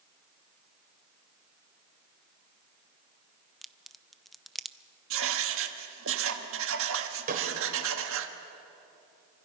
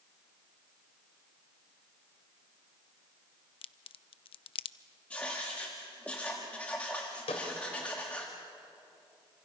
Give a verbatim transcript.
(no speech)